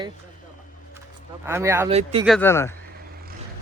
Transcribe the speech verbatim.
आम्ही आलोय तिघ जण.